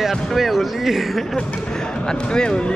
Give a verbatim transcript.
අට්ටුවේ උලි අට්ටුවේ උලි